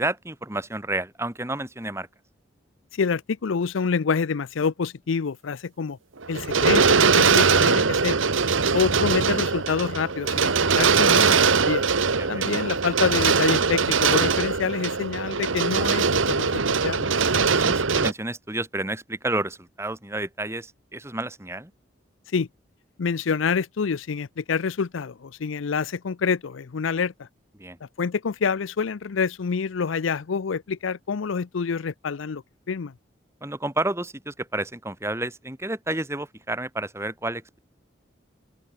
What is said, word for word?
que información real, aunque no mencione marcas. Si el artículo usa un lenguaje demasiado positivo, frases como el secreto es seguir como la receta, o promete resultados rápidos sin explicar cómo, confía. Ya veo. También la falta de detalles técnicos o referenciales es señal de que no es información confiable. Si menciona estudios pero no explica los resultados ni da detalles, ¿eso es mala señal? Sí, mencionar estudios sin explicar resultados o sin enlaces concretos es una alerta. Bien. Las fuentes confiables suelen resumir los hallazgos o explicar cómo los estudios respaldan lo que afirman. Cuando comparo dos sitios que parecen confiables, ¿en qué detalles debo fijarme para saber cuál explica?